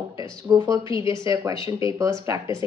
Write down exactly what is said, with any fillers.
test. Go for previous year question papers, practice